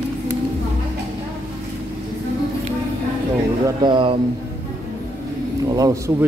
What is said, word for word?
So we got um, a lot of souvenirs.